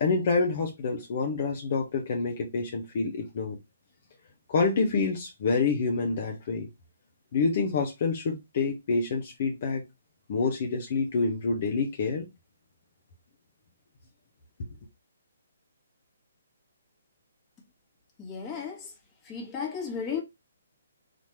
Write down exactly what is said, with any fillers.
And in private hospitals, one rushed doctor can make a patient feel ignored. Quality feels very human that way. Do you think hospitals should take patients' feedback more seriously to improve daily care? Yes, feedback is very